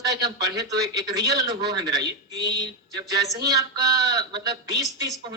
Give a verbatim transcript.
है कि हम पढ़े तो एक, एक रियल अनुभव है मेरा ये कि जब जैसे ही आपका मतलब बीस तीस